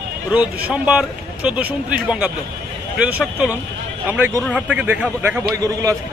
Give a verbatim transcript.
রোজ সোমবার চোদ্দোশো উনত্রিশ বঙ্গাব্দ। প্রিয় দর্শক, চলুন আমরা এই গরুর হাট থেকে দেখাবো দেখাবো এই গরুগুলো আজকে